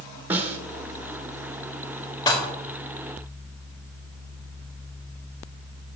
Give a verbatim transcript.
(no speech)